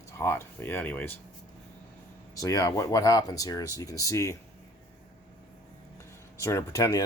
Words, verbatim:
It's hot. But yeah, anyways. So yeah, what, what happens here is you can see, so we're going to pretend the